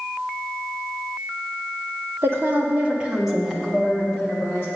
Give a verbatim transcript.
The cloud never comes in that corner of the horizon.